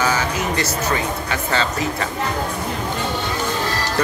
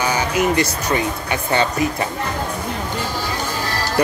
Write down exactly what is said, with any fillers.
uh, in the street as a pita.